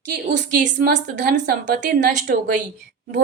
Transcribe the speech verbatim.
कि उसकी समस्त धन संपत्ति नष्ट हो गई।